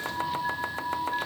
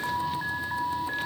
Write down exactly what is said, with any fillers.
(no speech)